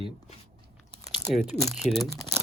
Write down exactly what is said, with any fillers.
Evet, Ülker'in